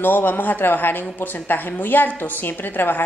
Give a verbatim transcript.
No vamos a trabajar en un porcentaje muy alto, siempre trabajar